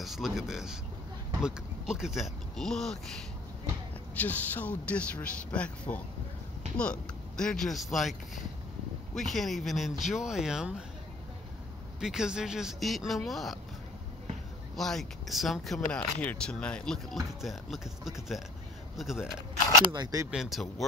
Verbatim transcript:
Look at this. Look, look at that. Look. Just so disrespectful. Look, they're just like, we can't even enjoy them because they're just eating them up. Like, so I'm coming out here tonight. Look at, look at that. Look at, look at that. Look at that. Feels like they've been to work.